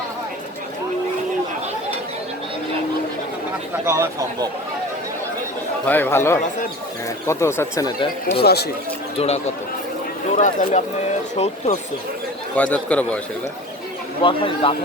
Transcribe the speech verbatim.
টাকা হওয়া সম্ভব। ভাই ভালো, হ্যাঁ কত চাচ্ছেন এটা? পঁচাশি জোড়া। কত জোড়া? তাহলে আপনি সত্তর হচ্ছে। কয় দাঁত করে বয়স এগুলা?